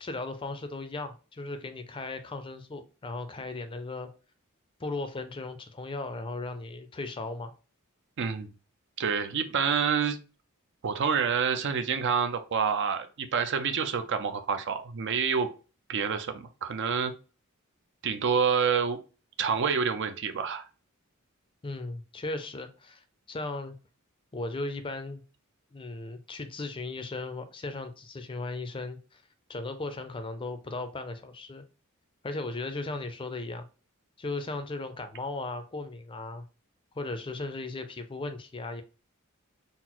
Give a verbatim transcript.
治疗的方式都一样，就是给你开抗生素，然后开一点那个布洛芬这种止痛药，然后让你退烧嘛。嗯，对，一般普通人身体健康的话，一般生病就是感冒和发烧，没有别的什么，可能顶多肠胃有点问题吧。嗯，确实，像我就一般，嗯，去咨询医生，网线上咨询完医生，整个过程可能都不到半个小时，而且我觉得就像你说的一样，就像这种感冒啊、过敏啊，或者是甚至一些皮肤问题啊，